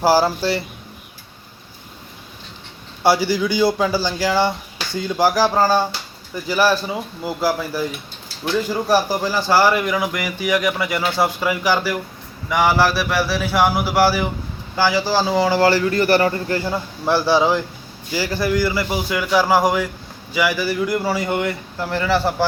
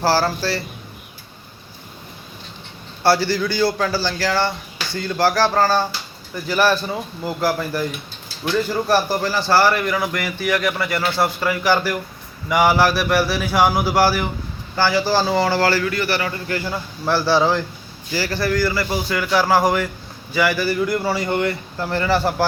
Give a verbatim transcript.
Farm ਤੇ। ਅੱਜ ਦੀ video ਪਿੰਡ ਲੰਗਿਆਣਾ, ਤਹਿਸੀਲ ਬਾਘਾ ਪੁਰਾਣਾ ਤੇ ਜ਼ਿਲ੍ਹਾ ਇਸ ਨੂੰ ਮੋਗਾ ਪੈਂਦਾ ਜੀ। ਵੀਡੀਓ ਸ਼ੁਰੂ ਕਰਨ ਤੋਂ ਪਹਿਲਾਂ ਸਾਰੇ ਵੀਰਾਂ ਨੂੰ ਬੇਨਤੀ ਹੈ ਕਿ ਆਪਣਾ ਚੈਨਲ ਸਬਸਕ੍ਰਾਈਬ ਕਰ ਦਿਓ, ਨਾਲ ਲੱਗਦੇ ਬੈਲ ਦੇ ਨਿਸ਼ਾਨ ਨੂੰ ਦਬਾ ਦਿਓ ਤਾਂ ਜੋ ਤੁਹਾਨੂੰ ਆਉਣ ਵਾਲੀ ਵੀਡੀਓ ਦਾ ਨੋਟੀਫਿਕੇਸ਼ਨ ਮਿਲਦਾ ਰਹੇ। ਜੇ ਕਿਸੇ ਵੀਰ ਨੇ ਪਸ਼ੂ ਸੇਲ ਕਰਨਾ ਹੋਵੇ ਜਾਂ ਇੱਦਾਂ ਦੀ ਵੀਡੀਓ ਬਣਾਉਣੀ ਹੋਵੇ ਤਾਂ ਮੇਰੇ ਨਾਲ ਸੰਪਰਕ